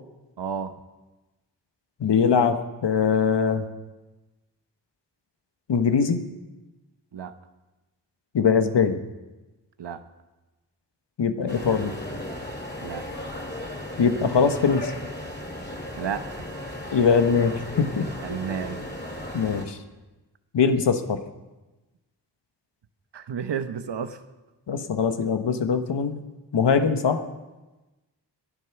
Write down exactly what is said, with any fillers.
اه. بيلعب في انجليزي؟ لا. يبقى اسباني؟ لا. يبقى ايطالي؟ لا. يبقى خلاص فرنسي؟ لا. يبقى الماني؟ الماني. ماشي. بيلبس اصفر؟ بيلبس اصفر. بس خلاص، يبقى بروسيا دورتموند. مهاجم صح؟